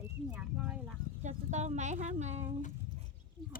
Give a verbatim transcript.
Cái nhà thôi là cho tôi mấy hả mà